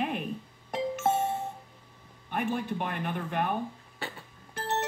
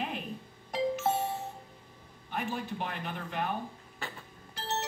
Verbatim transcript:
Hey. I'd like to buy another vowel.